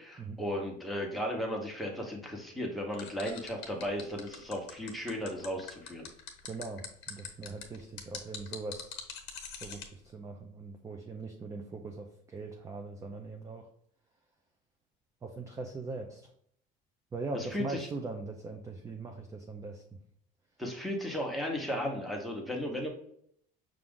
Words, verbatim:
Mhm. Und äh, gerade wenn man sich für etwas interessiert, wenn man mit Leidenschaft dabei ist, dann ist es auch viel schöner, das auszuführen. Genau. Und das ist mir halt wichtig, auch eben sowas beruflich zu machen. Und wo ich eben nicht nur den Fokus auf Geld habe, sondern eben auch auf Interesse selbst. Weil ja, das was meinst sich, du dann letztendlich? Wie mache ich das am besten? das fühlt sich auch ehrlicher an. Also wenn du, wenn du